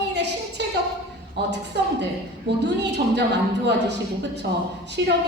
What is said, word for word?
성인의 신체적 어, 특성들, 뭐 눈이 점점 안 좋아지시고, 그쵸? 시력이